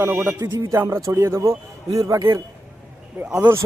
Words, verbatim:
গোটা পৃথিবীতে আমরা ছড়িয়ে দেবো হুজুর পাকের আদর্শ।